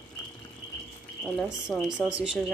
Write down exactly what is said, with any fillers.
Olha só, a salsicha já